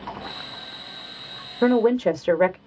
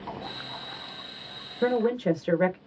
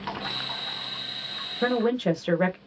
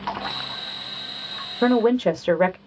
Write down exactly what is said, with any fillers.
Colonel Winchester recognized